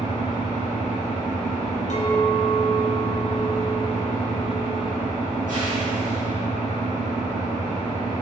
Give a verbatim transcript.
(no speech)